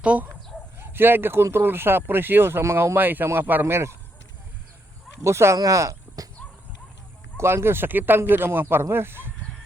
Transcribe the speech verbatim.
to. Sila nagkakontrol sa presyo sa mga humay, sa mga farmers. Busa nga kuan gyud sakitan gyud ang mga farmers.